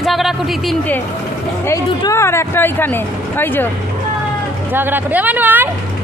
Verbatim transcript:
ঝগড়াকুটি তিনটে, এই দুটো আর একটা ওইখানে, ওই যে ঝগড়াকুটি। এ মানু আয়।